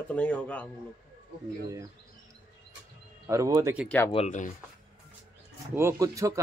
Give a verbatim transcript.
तो नहीं होगा हम लोग। और वो देखिए क्या बोल रहे हैं, वो कुछ